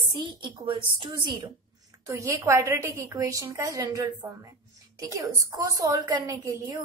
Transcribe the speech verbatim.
C equals to zero. तो ये quadratic equation का जनरल फॉर्म है, ठीक है। उसको सॉल्व करने के लिए